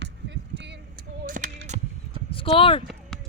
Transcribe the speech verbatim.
fifteen forty. Score.